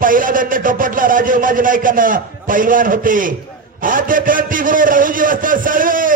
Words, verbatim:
पहिला दंड टपटला राजे उमाजी नाईकांना. पैलवान होते आद्य क्रांती गुरु राहुलजी वस्ताद साळवे.